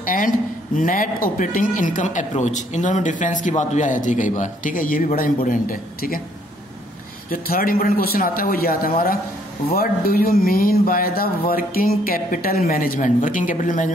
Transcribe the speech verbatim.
And net operating income approach, इन दोनों में difference की बात भी आ जाती है कई बार, ठीक है, ये भी बड़ा इंपॉर्टेंट है, ठीक है। जो थर्ड इंपॉर्टेंट क्वेश्चन आता है वो ये आता है हमारा, what do you mean by the working capital management. Working capital management